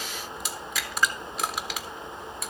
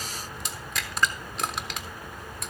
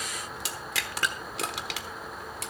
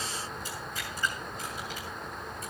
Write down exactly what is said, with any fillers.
(no speech)